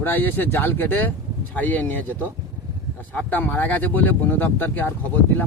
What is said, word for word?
ওরাই এসে জাল কেটে ছাড়িয়ে নিয়ে যেত। সাপটা মারা গেছে বলে বন দপ্তরকে আর খবর দিলাম